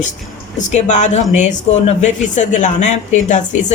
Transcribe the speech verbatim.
इसके बाद हमने इसको नब्बे फीसद गलाना है, फिर दस फीसद